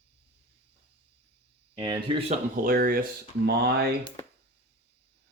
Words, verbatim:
And here's something hilarious. My